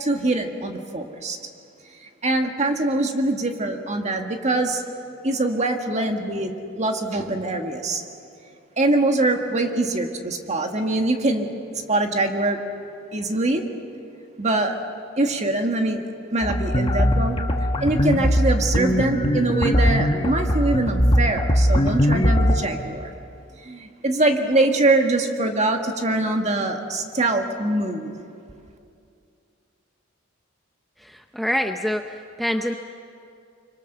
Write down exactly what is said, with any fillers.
too hidden on the forest. And Pantanal is really different on that because it's a wetland with lots of open areas. Animals are way easier to spot. I mean, you can spot a jaguar easily, but you shouldn't. I mean, it might not be in that well. And you can actually observe them in a way that might feel even unfair, so don't try that with the jaguar. It's like nature just forgot to turn on the stealth mood. All right, so Pantan